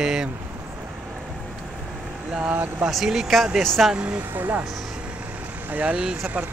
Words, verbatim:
Eh, la Basílica de San Nicolás, allá esa parte